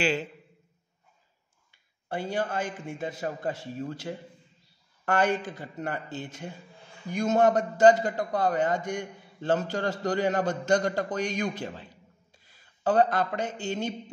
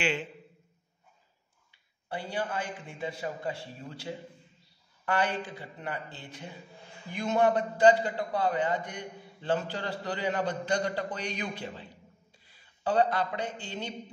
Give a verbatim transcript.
કે અહીંયા આ એક નિદર્શાવકાશ યુ છે, આ એક ઘટના એ છે, યુમાં બધા જ ઘટકો આવે, આ જે લંબચોરસ દોર્યો એના બધા ઘટકો એ યુ કહેવાય. હવે આપણે એની